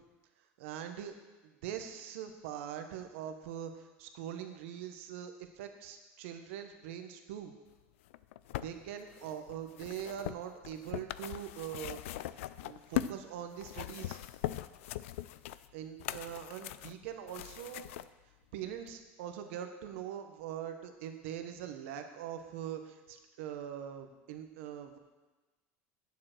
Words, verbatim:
And this part of uh, scrolling reels uh, affects children's brains too. They can uh, uh, they are not able to uh, focus on the studies. In, uh, and we can also, parents also get to know what if there is a lack of uh, st- uh, in uh,